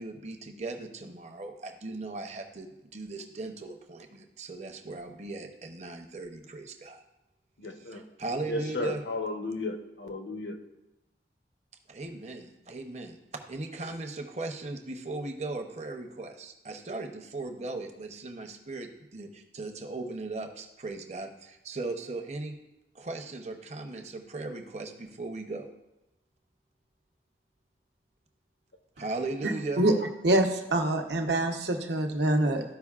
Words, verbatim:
will be together tomorrow. I do know I have to do this dental appointment, so that's where I'll be at at nine thirty. Praise God. Yes, sir. Hallelujah. Yes, sir. Hallelujah. Hallelujah. Amen. Amen. Any comments or questions before we go, or prayer requests? I started to forego it, but it's in my spirit to, to open it up. Praise God. So, so any questions or comments or prayer requests before we go? Hallelujah. Yes, uh, Ambassador Leonard.